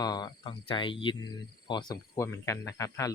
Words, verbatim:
ก็ต้องใจเย็นพอสมควรเหมือนกันนะครับถ้า